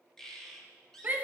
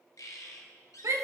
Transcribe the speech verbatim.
(no speech)